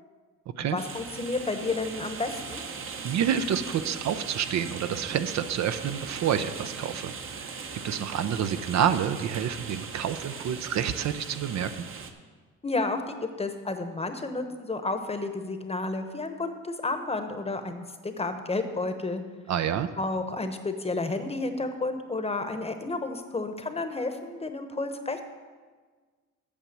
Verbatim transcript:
Okay. Was funktioniert bei dir denn am besten? Mir hilft es kurz aufzustehen oder das Fenster zu öffnen, bevor ich etwas kaufe. Gibt es noch andere Signale, die helfen, den Kaufimpuls rechtzeitig zu bemerken? Ja, auch die gibt es. Also manche nutzen so auffällige Signale wie ein buntes Armband oder ein Sticker am Geldbeutel. Ah ja? Auch ein spezieller Handyhintergrund oder ein Erinnerungston kann dann helfen, den Impuls recht